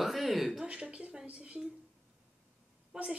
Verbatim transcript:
Arrête. Ouais, je te kiffe, Manu, c'est fini. Moi, c'est